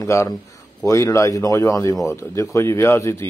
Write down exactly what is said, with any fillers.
ਕਾਰਨ ਹੋਈ ਲੜਾਈ 'ਚ ਨੌਜਵਾਨ ਦੀ ਮੌਤ। ਦੇਖੋ ਜੀ, ਵਿਆਹ ਸੀ